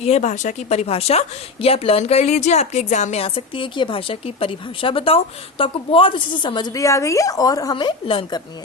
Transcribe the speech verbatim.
है भाषा की परिभाषा, ये आप लर्न कर लीजिए। आपके एग्जाम में आ सकती है कि ये भाषा की परिभाषा बताओ, तो आपको बहुत अच्छे से समझ भी आ गई है और हमें लर्न करनी है।